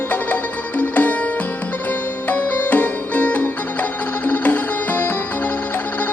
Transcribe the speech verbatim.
(no speech)